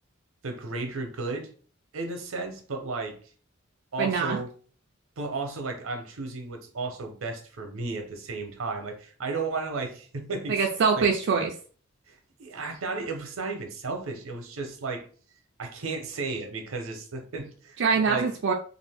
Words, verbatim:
the greater good in a sense, but like But not also but also like I'm choosing what's also best for me at the same time. Like I don't want to like like, like a like selfish choice. yeah, not it was not even selfish. It was just like I can't say it because it's Try not to like spoil.